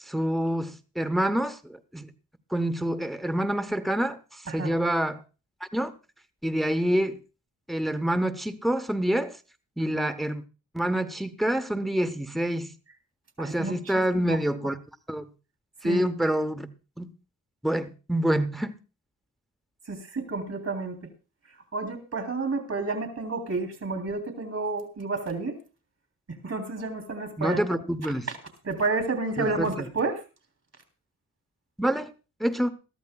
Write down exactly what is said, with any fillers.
Sus hermanos, s- con su eh, hermana más cercana, se Ajá. lleva un año y de ahí el hermano chico son diez y la hermana chica son dieciséis. O Ay, sea, sí está muchísimo. medio cortado. Sí, Sí, pero bueno, bueno. sí, sí, sí, completamente. Oye, perdóname, pero ya me tengo que ir. Se me olvidó que tengo, iba a salir. Entonces ya me están No te esperando. preocupes. ¿Te parece bien si hablamos Perfecto. después? Vale, hecho.